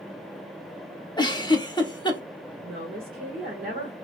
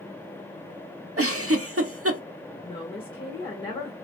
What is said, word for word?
No, Miss Katie, I never